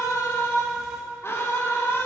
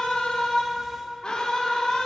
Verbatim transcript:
(no speech)